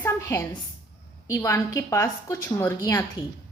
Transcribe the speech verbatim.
some hens, Ivan के पास कुछ मुर्गियाँ थी।